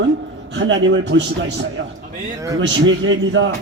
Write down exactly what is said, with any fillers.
하나님을 볼 수가 있어요. 그것이 회개입니다.